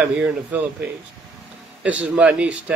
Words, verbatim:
I'm here in the Philippines. This is my niece.